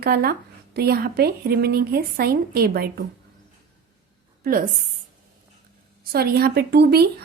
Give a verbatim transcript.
निकाला तो यहाँ पे रिमेनिंग है sign A by two plus sorry यहाँ पे टू बी